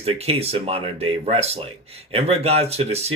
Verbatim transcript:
the case in modern day wrestling. In regards to the series,